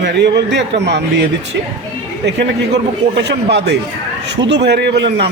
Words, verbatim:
Variable দিয়ে একটা মান দিয়ে দিচ্ছি। এখানে কি করব, কোটেশন বাদে শুধু ভ্যারিয়েবলের নাম